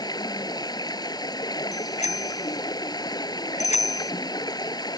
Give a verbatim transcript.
(no speech)